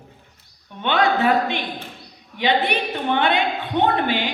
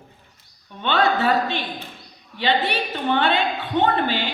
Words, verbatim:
वह धरती यदि तुम्हारे खून में